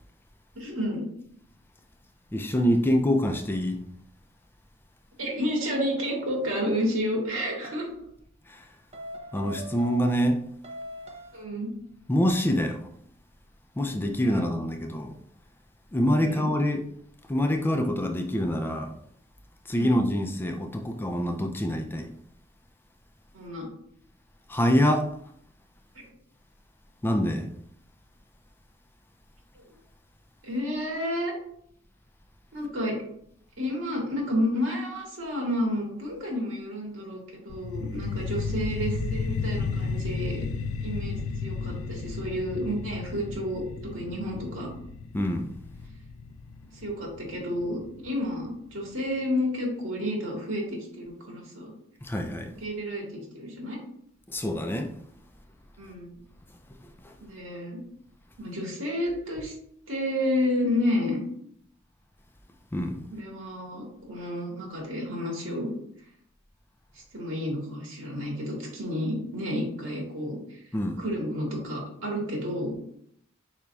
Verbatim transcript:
一緒に意見交換していい？え、一緒に意見交換しよう。あの質問がね、うん、もしだよ、もしできるならなんだけど、生まれ変わり生まれ変わることができるなら、次の人生男か女どっちになりたい？女。早っ。なんで？えー、なんか今なんか前はさ、まあ文化にもよるんだろうけど、なんか女性劣勢みたいな感じイメージ強かったし、そういうね風潮、特に日本とかうん強かったけど、今女性も結構リーダー増えてきてるからさ、はいはい、受け入れられてきてるじゃない？そうだね。うん。で、まあ女性としてね、うん、これはこの中で話をしてもいいのかは知らないけど、月にね一回こう、うん、来るものとかあるけど、